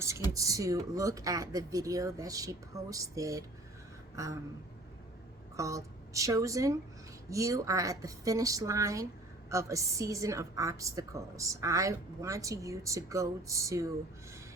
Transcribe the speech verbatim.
ask you to look at the video that she posted um, called Chosen. You are at the finish line of a season of obstacles. I want you to go to